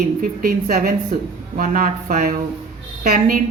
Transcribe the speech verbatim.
fifteen sevens one oh five, ten into